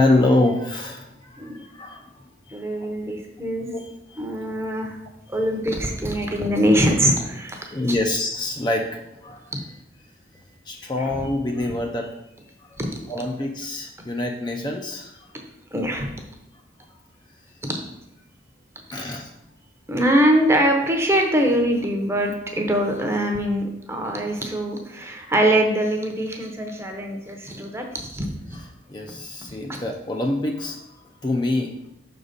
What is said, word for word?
Hello. Today we'll discuss uh, Olympics uniting the nations. Yes, like strong believer that Olympics unite nations. Yeah. And I appreciate the unity, but it all, I mean, uh, also highlight the limitations and challenges to that. Yes, see the Olympics to me